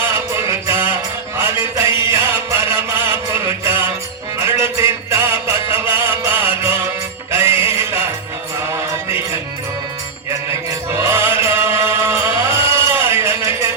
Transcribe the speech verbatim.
పురుష ఫలితయ్య పరమ పురుష ಮರಳು ಸಿದ್ಧ ಬಸವ ಬಾರೋ ಕೈಲಾಸವಾದಿಯನ್ನು ಎನಗೆ ತೋರೋ